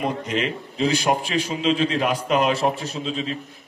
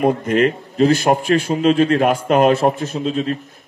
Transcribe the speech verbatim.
মধ্যে যদি সবচেয়ে সুন্দর যদি রাস্তা হয়, সবচেয়ে সুন্দর যদি